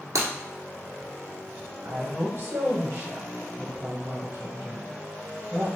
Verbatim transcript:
I hope so, Michelle.